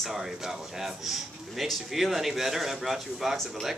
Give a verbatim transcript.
Sorry about what happened. If it makes you feel any better, I brought you a box of electric